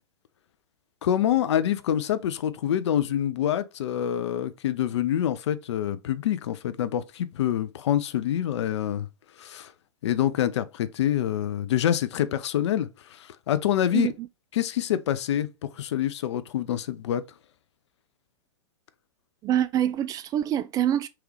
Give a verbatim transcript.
Comment un livre comme ça peut se retrouver dans une boîte euh, qui est devenue en fait euh, publique? En fait, n'importe qui peut prendre ce livre et, euh, et donc interpréter. euh, Déjà, c'est très personnel. À ton avis, Mm. qu'est-ce qui s'est passé pour que ce livre se retrouve dans cette boîte? Bah écoute, je trouve qu'il y a tellement de